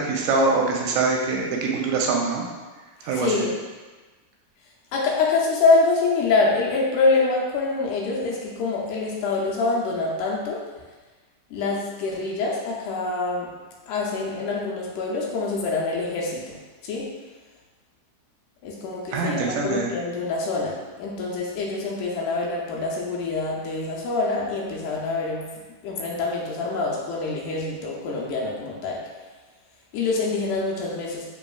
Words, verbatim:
registrado o que se sabe que, de qué cultura son, ¿no? Algo sí. así. Acá, acá sucede algo similar. El, el problema con ellos es que como el Estado los abandona tanto, las guerrillas acá hacen en algunos pueblos como si fueran el ejército, ¿sí? Es como que ah, se van de una zona. Entonces ellos empiezan a velar por la seguridad de esa zona y empiezan a haber enfrentamientos armados con el ejército colombiano como tal. Y los indígenas muchas veces